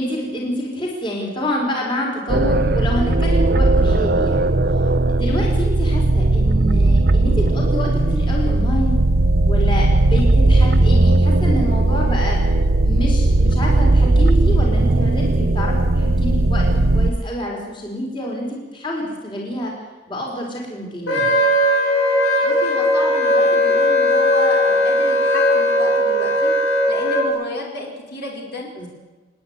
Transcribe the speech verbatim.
أنتِ أنتِ بتحسّي يعني طبعًا بقى مع التطوّر ولو هنتكلّم في الوقت الحالي يعني، دلوقتي أنتِ حاسّة إن إن أنتِ بتقضّي وقت كتير أوي online والّا بتتحك يعني حاسّة إن الموضوع بقى مش مش عارفة تتحكّمي فيه والّا أنتِ ما زلتِ بتعرفي تتحكّمي في وقتِك كويس أوي على السوشيال ميديا والّا أنتِ بتحاولي تستغلّيها بأفضل شكل ممكن؟ بُصّي، هو صعب إن الواحد يقول إن هو آآ قادر يتحكّم في وقته دلوقتي، لإن المغريات بقت كتيرة جدًا. بالض